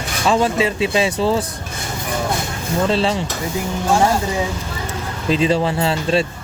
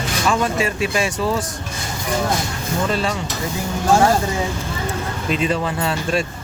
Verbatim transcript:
Ah, one thirty pesos. Mura lang. Pwedeng one hundred. Pwede daw one hundred.